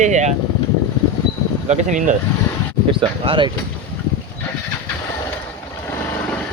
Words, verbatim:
location ಇಂದ ಎಷ್ಟು R ಆಯ್ತು